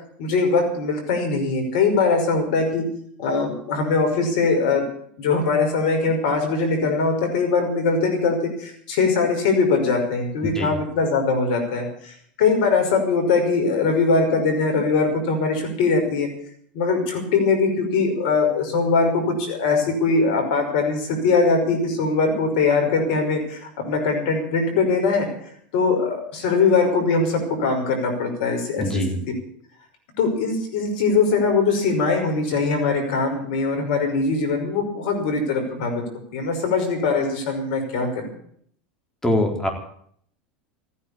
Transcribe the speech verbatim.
मुझे वक़्त मिलता ही नहीं है। कई बार ऐसा होता है कि अ, हमें ऑफ़िस से अ, जो हमारा समय है कि हमें पाँच बजे निकलना होता है, कई बार निकलते-निकलते छह साढ़े छह भी बज जाते हैं क्योंकि जी। काम इतना ज़्यादा हो जाता है। कई बार ऐसा भी होता है कि अ, रविवार का दिन है, रविवार को तो हमारी छुट्टी रहती है, मगर छुट्टी में भी क्योंकि अ, सोमवार को कुछ ऐसी कोई आपातकालीन स्थिति आ जाती है कि सोमवार को तैयार करके हमें अपना कंटेंट प्रिंट पे देना है, तो अ, स रविवार को भी हम सबको काम करना पड़ता है ऐसी ऐसी जी। स्थिति में। तो इस इन चीज़ों से ना वो जो सीमाएँ होनी चाहिए हमारे काम में और हमारे निजी जीवन में, वो बहुत बुरी तरह प्रभावित होती है। मैं समझ नहीं पा रहा इस दिशा में मैं क्या करूँ? तो आप